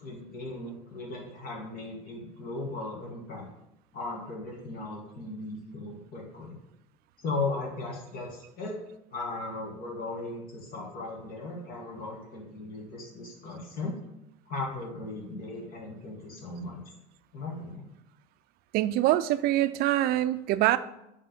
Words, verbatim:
fifteen wouldn't have made a global impact on traditional T V so quickly. So I guess that's it. Uh, we're going to stop right there and we're going to continue this discussion. Have a great day and thank you so much. Bye. Thank you also for your time. Goodbye.